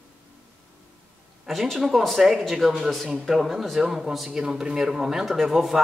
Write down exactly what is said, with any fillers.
A gente não consegue, digamos assim, pelo menos eu não consegui num primeiro momento, levou vários